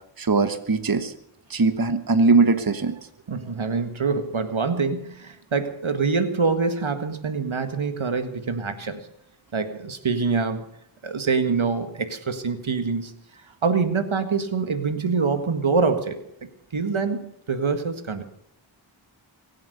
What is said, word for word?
shower speeches, cheap and unlimited sessions. I mean, true. But one thing, like real progress happens when imaginary courage become actions, like speaking up, uh, saying no, expressing feelings. Our inner practice room eventually open door outside. Like till then, rehearsals continue.